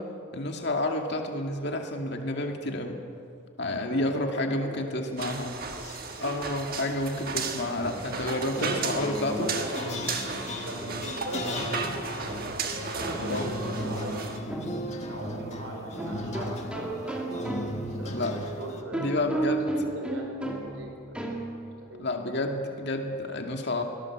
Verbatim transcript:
النسخة العربي بتاعته بالنسبة لي أحسن من الأجنبية بكتير أوي. يعني دي أغرب حاجة ممكن تسمعها، أغرب حاجة ممكن تسمعها. لأ أنت جربت النسخة العربي بتاعته؟ لأ دي بقى بجد، لأ بجد بجد النسخة